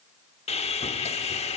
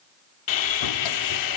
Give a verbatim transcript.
(no speech)